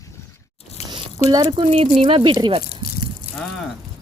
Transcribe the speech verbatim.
ಕುಲ್ಲರ್ಕು ನೀರು ನೀವೇ ಬಿಡ್ರಿ ಇವತ್ತು.